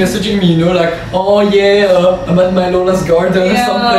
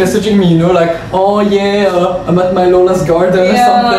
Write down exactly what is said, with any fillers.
messaging me, you know, like, oh yeah, uh, I'm at my Lola's garden yeah. or something.